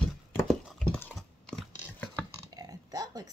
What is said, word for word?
Yeah, that looks